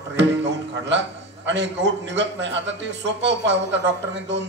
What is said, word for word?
गौट काढला आणि गौट निघत नाही. आता ते सोपा उपाय होता. डॉक्टरने दोन